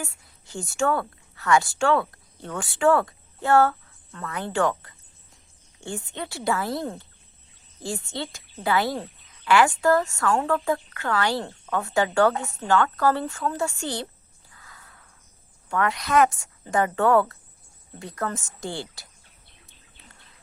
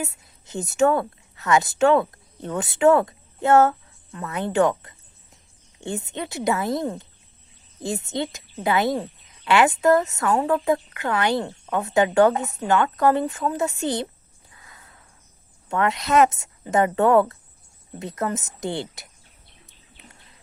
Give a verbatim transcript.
is his dog, her dog, your dog, yeah, my dog. Is it dying? Is it dying? As the sound of the crying of the dog is not coming from the sea, perhaps the dog becomes dead.